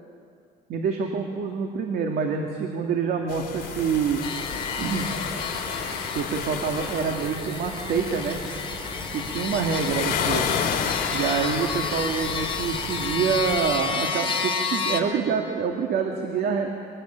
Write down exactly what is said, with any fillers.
Me deixou confuso no primeiro, mas aí no segundo ele já mostra que, que o pessoal tava, era meio que uma seita, né? Que tinha uma regra assim. E aí o pessoal meio que seguia, era obrigado, é obrigado a seguir a regra.